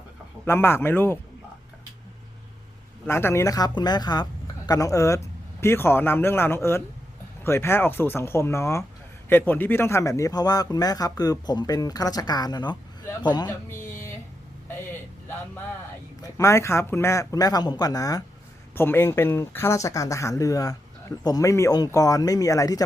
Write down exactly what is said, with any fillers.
ลำบากไหมลูกหลังจากนี้นะครับคุณแม่ครับกับน้องเอิร์ธพี่ขอนำเรื่องราวน้องเอิร์ธเผยแพร่ออกสู่สังคมเนาะเหตุผลที่พี่ต้องทำแบบนี้เพราะว่าคุณแม่ครับคือผมเป็นข้าราชการนะเนาะผมจะมีไอ้ดราม่าอีกไหมไม่ครับคุณแม่คุณแม่ฟังผมก่อนนะผมเองเป็นข้าราชการทหารเรือผมไม่มีองค์กรไม่มีอะไรที่จะ